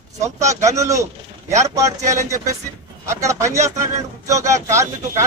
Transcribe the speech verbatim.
సొంత గనులు ఏర్పాటు చేయాలని చెప్పేసి అక్కడ పనిచేస్తున్నటువంటి ఉద్యోగ కార్మికు